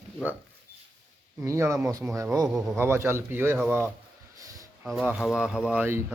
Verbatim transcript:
ਪੂਰਾ ਮੀਂਹ ਵਾਲਾ ਮੌਸਮ ਹੋਇਆ ਵਾ। ਓਹ ਹੋ ਹਵਾ ਚੱਲ ਪਈ ਓਏ, ਹਵਾ ਹਵਾ ਹਵਾ ਹਵਾ ਆਈ।